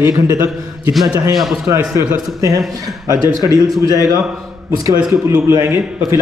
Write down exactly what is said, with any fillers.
एक घंटे तक जितना चाहें आप उसका एक्सरसाइज कर सकते हैं। जब इसका डीजल सूख जाएगा उसके बाद इसके ऊपर लूप लगाएंगे। तो फिलहाल